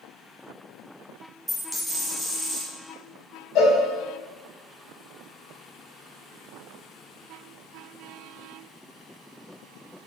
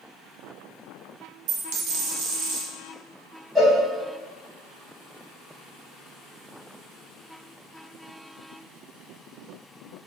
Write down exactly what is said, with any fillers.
(no speech)